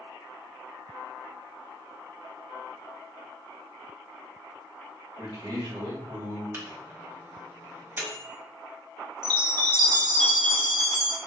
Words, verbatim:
Occasionally, when